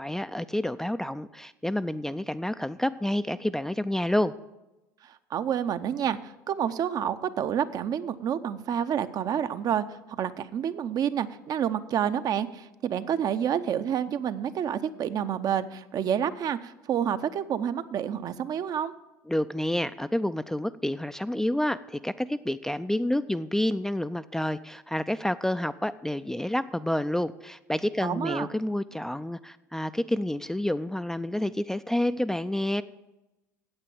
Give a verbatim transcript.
Gọi á, ở chế độ báo động để mà mình nhận cái cảnh báo khẩn cấp ngay cả khi bạn ở trong nhà luôn. Ở quê mình đó nha, có một số hộ có tự lắp cảm biến mực nước bằng pha với lại còi báo động rồi, hoặc là cảm biến bằng pin nè, năng lượng mặt trời nữa bạn. Thì bạn có thể giới thiệu thêm cho mình mấy cái loại thiết bị nào mà bền rồi dễ lắp ha, phù hợp với các vùng hay mất điện hoặc là sóng yếu không? Được nè, ở cái vùng mà thường mất điện hoặc là sóng yếu á, thì các cái thiết bị cảm biến nước dùng pin, năng lượng mặt trời hoặc là cái phao cơ học á, đều dễ lắp và bền luôn. Bạn chỉ cần Ổn á. mẹo cái mua chọn à, cái kinh nghiệm sử dụng hoặc là mình có thể chia sẻ thêm cho bạn nè.